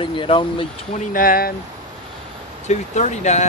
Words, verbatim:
At only twenty-nine, two thirty-nine.